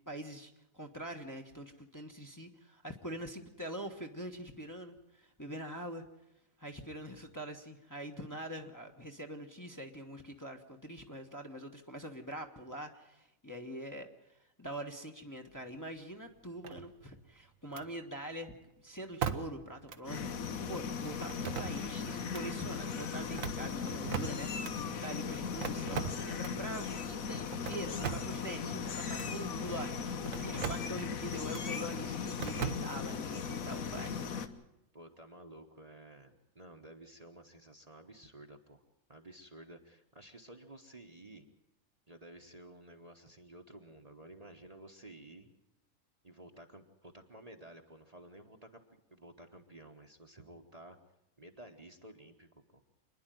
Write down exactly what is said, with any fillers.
países contrários, né, que estão disputando entre si. Aí fico olhando assim pro telão, ofegante, respirando, bebendo água, aí esperando o resultado assim. Aí do nada recebe a notícia, aí tem alguns que, claro, ficam tristes com o resultado, mas outros começam a vibrar, pular, e aí é da hora esse sentimento, cara. Imagina tu, mano, com uma medalha, sendo de ouro, prata ou bronze, pô, voltar pro país, colecionando, voltar dentro de casa, uma cultura, né, tá ali com os clubes, então você quebra bravo, isso, vai pros dentes, vai pra todo mundo, olha. Então eu era o melhor nisso que tava, tava pai. Pô, tá maluco, é... Não, deve ser uma sensação absurda, pô. Absurda. Acho que só de você ir já deve ser um negócio assim de outro mundo. Agora imagina você ir e voltar, voltar com uma medalha, pô. Não falo nem voltar, voltar campeão, mas se você voltar medalhista olímpico, pô.